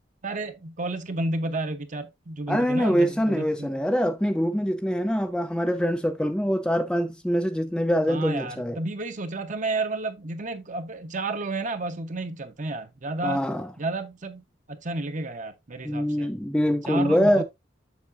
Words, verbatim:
अरे कॉलेज के बंदे बता रहे हो कि चार जो अरे बंदे थे नहीं नहीं, ना जो वैसा नहीं, मतलब। वैसा नहीं, अरे अपने ग्रुप में जितने हैं ना, अब हमारे फ्रेंड सर्कल में, वो चार पांच में से जितने भी आ जाए तो हाँ ही यार, अच्छा है। तभी वही सोच रहा था मैं यार, मतलब जितने अब चार लोग हैं ना, बस उतने ही चलते हैं यार, ज्यादा हाँ। ज्यादा सब अच्छा नहीं लगेगा यार मेरे हिसाब से। हम्म, बिल्कुल चार लोग वह बहुत।